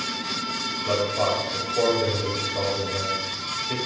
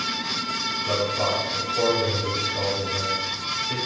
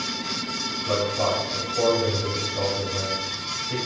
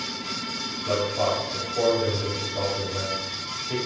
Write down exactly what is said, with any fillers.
But uh, the core business is all the